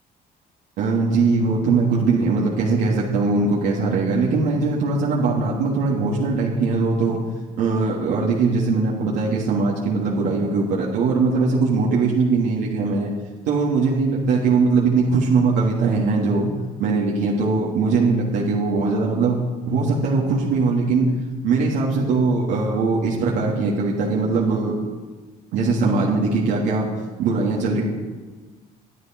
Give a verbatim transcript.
अ, जी, वो तो मैं कुछ भी नहीं मतलब कैसे कह सकता हूँ उनको कैसा रहेगा, लेकिन मैं जो है थोड़ा-सा ना भावनात्मक थोड़ा इमोशनल टाइप की हैं वो तो अ, और देखिए जैसे मैंने आपको बताया कि समाज की मतलब बुराइयों के ऊपर है तो और मतलब ऐसे कुछ मोटिवेशनल भी नहीं लिखे हैं मैंने। तो मुझे नहीं लगता है कि वो मतलब इतनी खुशनुमा कविताएँ हैं जो मैंने लिखी हैं, तो मुझे नहीं लगता है कि वो बहुत ज़्यादा मतलब हो सकता है वो खुश भी हों, लेकिन मेरे हिसाब से तो अ, वो इस प्रकार की है कविता के मतलब जैसे समाज में देखिए क्या-क्या बुराइयाँ चल रही